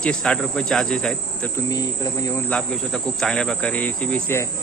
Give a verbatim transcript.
चे साठ रुपये चार्जेस आहेत, तर तुम्ही इकडे पण येऊन लाभ घेऊ शकता. खूप चांगल्या प्रकारे एसीबीसी आहे.